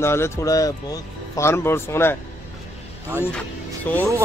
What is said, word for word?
नाले थोड़ा बहुत फार्म बहुत सोहना है।